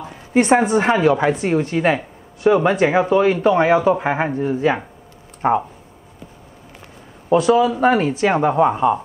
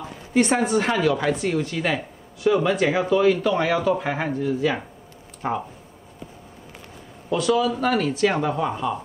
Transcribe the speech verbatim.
第三支汗有排自由基内，所以我们讲要多运动啊，要多排汗就是这样。好，我说那你这样的话哈，